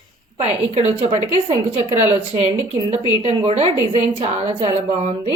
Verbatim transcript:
ఇక్కడ వచ్చేప్పటికి శంకు చక్రాలు వచ్చాయండి. కింద పీఠం కూడా డిజైన్ చాలా చాలా బాగుంది.